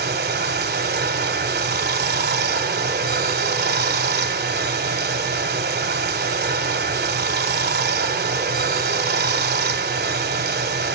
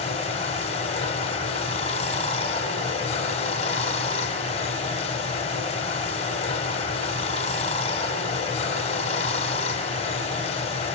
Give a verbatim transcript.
(no speech)